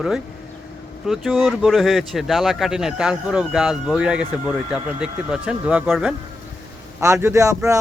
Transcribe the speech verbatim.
বড়ই প্রচুর বড় হয়েছে, ডালা কাটে নাই, তারপরেও গাছ বইরা গেছে বড়ইতে, আপনারা দেখতে পাচ্ছেন। দোয়া করবেন। আর যদি আপনারা